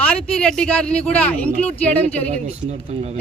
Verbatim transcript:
భారతి రెడ్డి గారిని కూడా ఇంక్లూడ్ చేయడం జరిగింది.